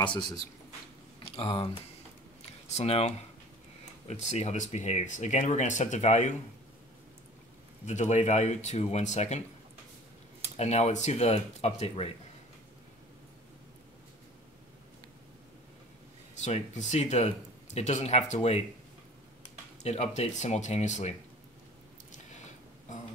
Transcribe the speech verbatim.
processes. Um, so now let's see how this behaves. Again, we're going to set the value, the delay value, to one second. And now let's see the update rate. So you can see the it doesn't have to wait. It updates simultaneously.